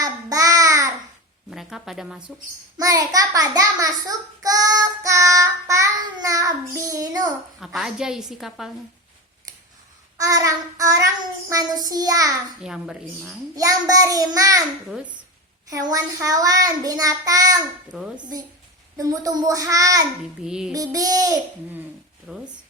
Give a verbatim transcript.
Sabar. Mereka pada masuk. Mereka pada masuk ke kapal Nabi Nuh. Apa aja isi kapalnya? Orang-orang manusia yang beriman. Yang beriman. Terus? Hewan-hewan, binatang. Terus? Tumbuh-tumbuhan. Bibit. Bibit. Hmm, terus?